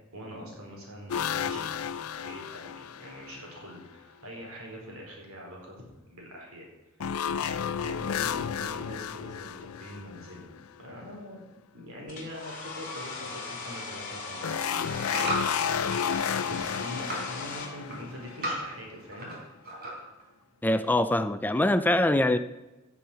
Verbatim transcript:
وأنا أصلًا مثلًا يعني مش هادخل أي حاجة في الآخر ليها علاقة ف بالأحياء. تطوير منزلي آآ يعني هي خطوة كويسة برضه إن إحنا نتنفّس هوا ما نفيدتنيش في حاجة فاهم؟ هي ف آه فاهمك، هي عامةً فعلًا يعني